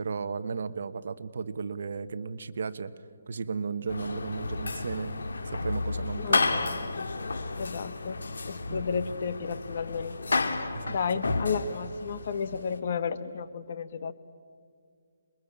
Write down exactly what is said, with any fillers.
però almeno abbiamo parlato un po' di quello che, che non ci piace, così quando un giorno andremo a mangiare insieme sapremo cosa non piace. Esatto, escludere tutte le pirate dal menù. Dai, alla prossima, fammi sapere come va il prossimo appuntamento da te.